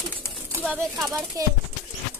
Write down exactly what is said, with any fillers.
কিভাবে খাবার খেয়ে